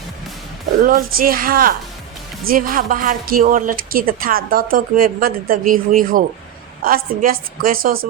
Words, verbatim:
लोल जी हाँ, जिभा बाहर की ओर लटकी तथा दांतों में मद दबी हुई हो। अस्त व्यस्त केशों